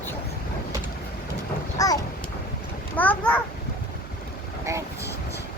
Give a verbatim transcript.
Ay. Baba.